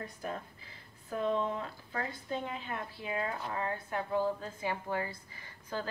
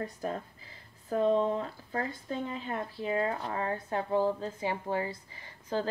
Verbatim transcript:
stuff. So first thing I have here are several of the samplers. So